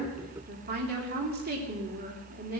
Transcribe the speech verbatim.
and find out how mistaken you were, and then